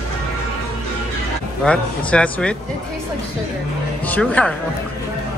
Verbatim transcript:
What? It's that sweet? It tastes like sugar. Sugar?